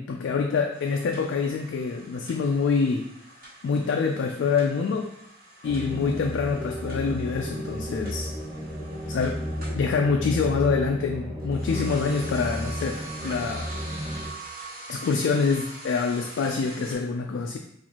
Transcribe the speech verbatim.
Porque ahorita, en esta época dicen que nacimos muy, muy tarde para explorar el mundo y muy temprano para explorar el universo. Entonces, o sea, viajar muchísimo más adelante, muchísimos años para, no sé, la excursiones al espacio, que hacer alguna cosa así.